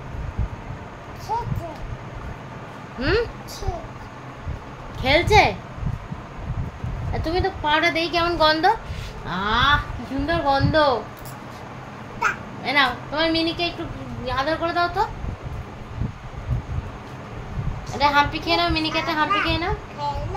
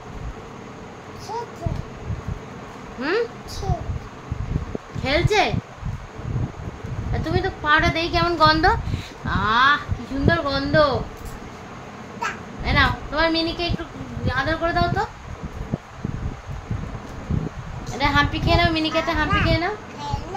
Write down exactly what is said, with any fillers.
হুম খেলছে তুমি তো পাউডার দেই কেমন গন্ধ আহ কি সুন্দর গন্ধ এই নাও তোমার মিনিকে একটু আদর করে দাও তো এটা হাম্পি খেয়ে নাও মিনিকে একটা হাম্পি খেয়ে নাও